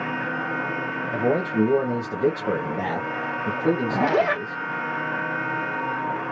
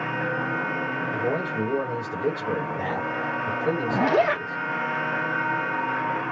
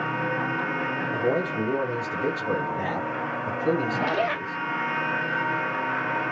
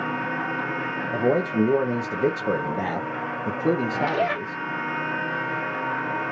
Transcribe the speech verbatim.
Avoid New Orleans to Vicksburg map, including stoppages.